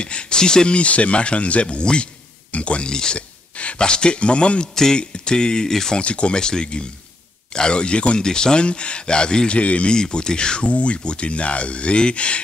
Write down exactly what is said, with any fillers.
Si c'est Missé, machin zeb, oui, me connais Missé. Parce que, maman, t'es, t'es, font petit commerce légumes. Alors, j'ai qu'on descend, la ville Jérémie, il peut te chou, il peut te navet,